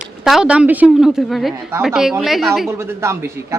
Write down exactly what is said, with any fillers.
তাও দাম বেশি মনে হতে পারে, বাট এগুলাই যদি বলবে দাম বেশি